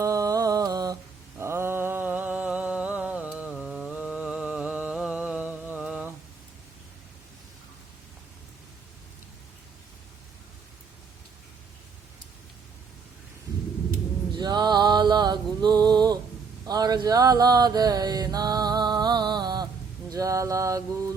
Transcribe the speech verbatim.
জ্বালাগুলো আর জ্বালা দেয় না, জ্বালাগুলো